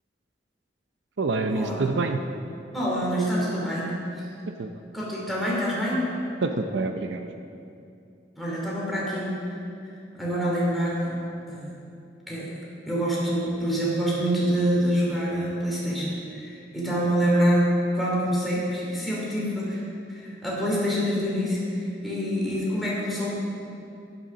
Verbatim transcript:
Olá, Eunice, tudo Olá. bem? Olá, Luís, está tudo bem? Está tudo, Contigo também? Estás bem? está tudo bem, obrigado. Olha, estava para aqui agora a lembrar-me eh, que eu gosto, por exemplo, gosto muito de, de jogar a PlayStation. E estava-me a lembrar quando comecei, que sempre tive a PlayStation desde o início e, e de como é que começou.